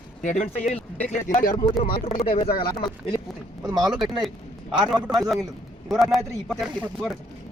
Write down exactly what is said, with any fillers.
readymades ಎರಡು ಮೂರು market damage ಆಗಲ್ಲ ಇಲ್ಲಿ ಮಾಲು ಗಟ್ಟಿನ ಆರು ಮಾಡ್ಬಿಟ್ಟು ಆಗಿಲ್ಲ ನೂರ ಹದಿನೈದು ಇಪ್ಪತ್ತೆರಡು ಇಪ್ಪತ್ಮೂರು